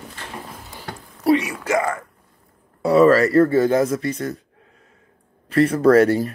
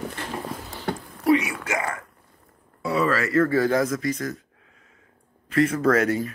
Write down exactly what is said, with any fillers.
What do you got? All right, you're good. That's a piece of piece of breading.